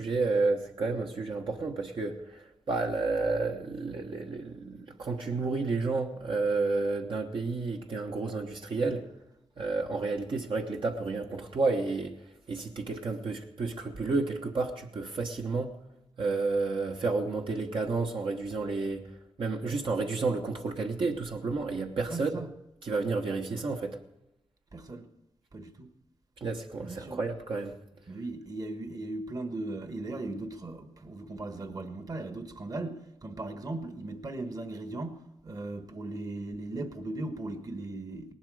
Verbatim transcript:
sujet, euh, c'est quand même un sujet important parce que bah, la- la- la- la- quand tu nourris les gens euh, d'un pays et que tu es un gros industriel, euh, en réalité, c'est vrai que l'État peut rien contre toi et, et si tu es quelqu'un de peu, peu scrupuleux, quelque part, tu peux facilement euh, faire augmenter les cadences en réduisant les... même juste en réduisant le contrôle qualité, tout simplement. Et il n'y a Ouais, c'est personne ça. qui va venir vérifier ça, en fait. Personne. Pas du tout. Punaise, c'est con- Bien c'est sûr. incroyable quand même. Mais oui, et il y a eu, et il y a eu plein de. Et d'ailleurs, il y a eu d'autres. euh, pour- Vu qu'on parle des agroalimentaires, il y a d'autres scandales, comme par exemple, ils mettent pas les mêmes ingrédients euh, pour les, les laits pour bébés ou pour les, les,